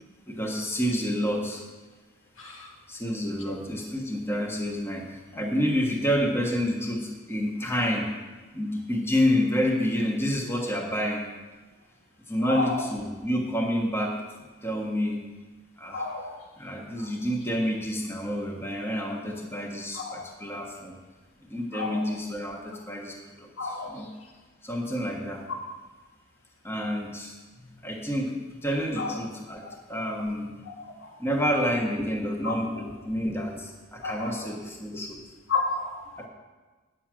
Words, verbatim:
because it saves a lot. Saves a lot. A split in time saves nine. I believe if you tell the person the truth in time, in the beginning, very beginning, this is what you are buying. It will not lead to you coming back to tell me, ah, like this, you didn't tell me this now when we were buying, when I wanted to buy this particular phone. You didn't tell me this when I wanted to buy this product. You know, something like that. And I think telling the truth, at, um, never lying again does not mean that I cannot say the full truth.